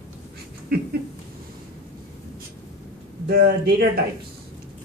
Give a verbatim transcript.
The data types.